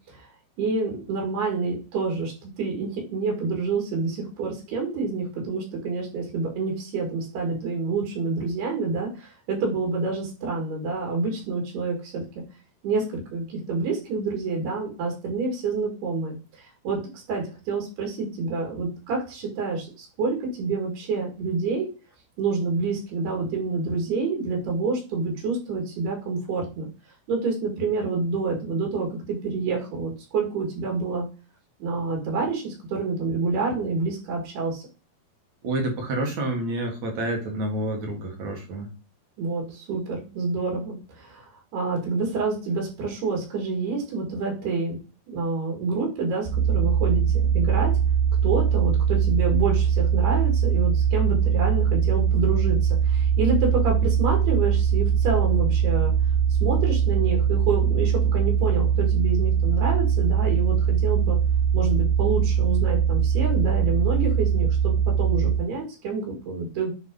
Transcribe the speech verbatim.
И нормальный тоже, что ты не не подружился до сих пор с кем-то из них, потому что, конечно, если бы они все там стали твоими лучшими друзьями, да, это было бы даже странно, да. Обычно у человека всё-таки несколько каких-то близких друзей, да, а остальные все знакомые. Вот, кстати, хотела спросить тебя, вот как ты считаешь, сколько тебе вообще людей нужно близких, да, вот именно друзей, для того, чтобы чувствовать себя комфортно? Ну, то есть, например, вот до этого, до того, как ты переехал, вот сколько у тебя было, а, товарищей, с которыми там регулярно и близко общался? Ой, да по-хорошему мне хватает одного друга хорошего. Вот, супер, здорово. А, тогда сразу тебя спрошу, а скажи, есть вот в этой, а, группе, да, с которой вы ходите играть, кто-то, вот кто тебе больше всех нравится и вот с кем бы ты реально хотел подружиться? Или ты пока присматриваешься и в целом вообще смотришь на них и хо еще пока не понял, кто тебе из них там нравится, да, и вот хотел бы, может быть, получше узнать там всех, да, или многих из них, чтобы потом уже понять, с кем как бы ты